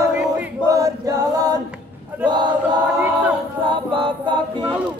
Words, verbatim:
berjalan walau telapak kaki.